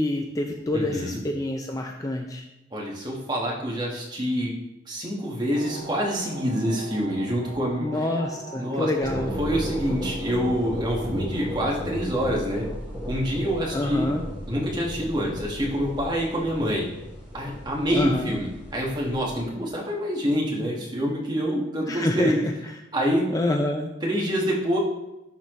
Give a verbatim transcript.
e teve toda essa Uhum. experiência marcante? Olha, se eu falar que eu já assisti cinco vezes quase seguidas esse filme, junto com a mi Nossa, que nossa, legal. foi o seguinte, eu é um filme de quase três horas, né. Um dia eu assisti Aham. eu nunca tinha assistido antes, assisti com meu pai e com a minha mãe. Ai, amei o Aham. filme. Aí eu falei: "Nossa, tem que mostrar pra mais gente, né, esse filme que eu tanto gostei". Aí, Aham. três dias depo